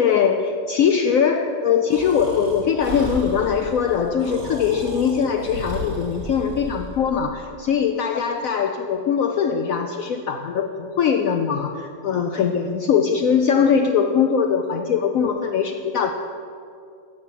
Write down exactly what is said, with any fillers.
对，其实呃，其实我我我非常认同你刚才说的，就是特别是因为现在职场里的年轻人非常多嘛，所以大家在这个工作氛围上，其实反而不会那么呃很严肃，其实相对这个工作的环境和工作氛围是比较